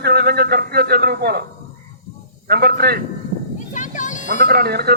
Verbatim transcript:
విధంగా కరెక్ట్ గా చేతులు పోవాలి. నెంబర్ త్రీ ముందుకు రాని వెనక